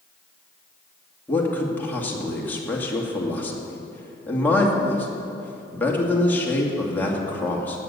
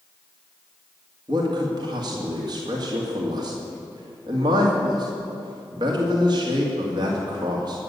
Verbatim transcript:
What could possibly express your philosophy and my philosophy better than the shape of that cross